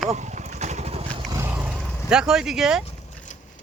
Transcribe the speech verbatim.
দেখো এইদিকে